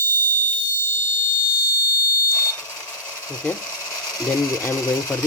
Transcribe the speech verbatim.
Okay, then I am going for the